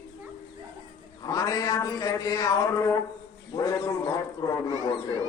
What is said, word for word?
हमारे यहाँ भी कहते हैं और लोग बोले तुम बहुत क्रोध में बोलते हो,